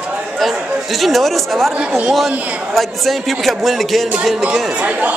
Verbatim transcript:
And did you notice a lot of people won, like the same people kept winning again and again and again?